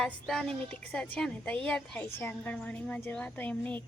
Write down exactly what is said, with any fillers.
આસ્તા અને મિતિક્ષા છે ને તૈયાર થાય છે આંગણવાડીમાં જવા, તો એમને એક